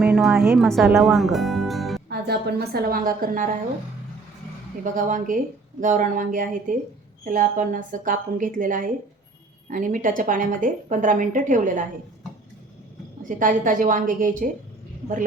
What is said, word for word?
Menu आहे मसाला वांग। आज आपण मसाला वांगा करणार आहोत। हे बघा वांगे, गावरान वांगे आहे ते, त्याला आपण असं कापून घेतलेलं आहे आणि मिठाच्या पाण्यामध्ये पंधरा मिनिटं ठेवलेलं आहे। असे ताजे ताजे वांगे घ्यायचे,